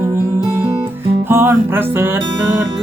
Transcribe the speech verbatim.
พรประเสริฐเลิศ